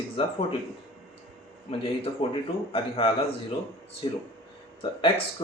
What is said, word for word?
Six जा forty two, म्हणजे इथं फोर्टी टू आणि हा आला झिरो झिरो. तर एक्स